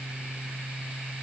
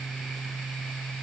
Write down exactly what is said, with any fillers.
(no speech)